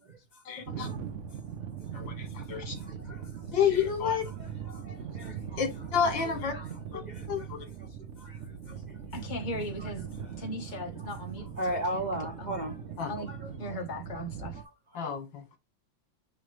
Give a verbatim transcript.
Hey, you know what? It's still anniversary. I can't hear you because Tanisha is not on mute. All right, I'll uh, hold on. I only hear her background stuff. Oh, okay.